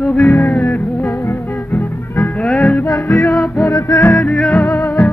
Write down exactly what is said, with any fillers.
Viejo del barrio porteño.